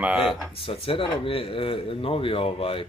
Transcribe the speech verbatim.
Ma... E, sa Cerarom je e, novi ovaj